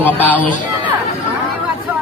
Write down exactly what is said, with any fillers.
mga paus.